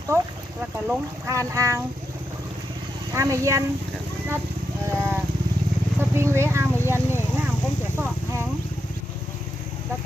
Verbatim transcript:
โต๊ะแล้วก็ลงทานอ่างอ่างเมยันก็สปริงเวอ่างเมยันนี่น้ำคงจะเสาะแห้ง